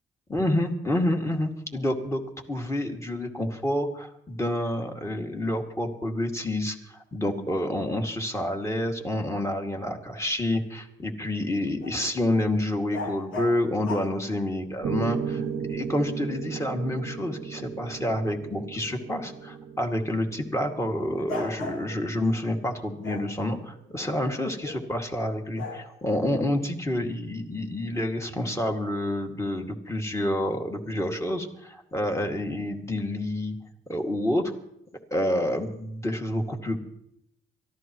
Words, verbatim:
Mmh mh. Mmh mh. Mmh mh. Donc donc trouver du réconfort dans, heu, leurs propres bêtises. Donc, heu, on on se sent à l'aise, on on n'a rien à cacher et puis et et si on aime Joey Goldberg, on doit nous aimer également et comme je te l'ai dit, c'est la même chose qui s'est passé avec bon, qui se passe avec le type là que je je je me souviens pas trop bien de son nom. C'est la même chose qui se passe là avec lui. On on on dit qu'il il il est responsable, de de plusieurs de plusieurs choses, heu et délits, heu, ou autres, heu, des choses beaucoup plus